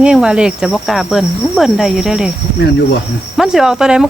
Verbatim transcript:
ยิ่งว่าเลขจะบ่กล้าเบิ้ลเบิ้ลได้อยู่ได้เลขแม่นอยู่บ่มันสิออกตัวใดมัน